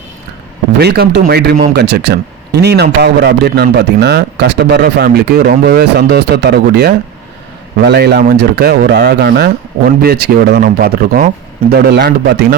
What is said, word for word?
Welcome to my dream home construction. இன்றைக்கி நான் பார்க்க போகிற அப்டேட் நான் பார்த்தீங்கன்னா, கஷ்டப்படுற ஃபேமிலிக்கு ரொம்பவே சந்தோஷத்தை தரக்கூடிய விலையில் அமைஞ்சிருக்க ஒரு அழகான ஒன் பிஹெச்கே வீட தான் நம்ம பார்த்துட்ருக்கோம். இதோட லேண்டு பார்த்தீங்கன்னா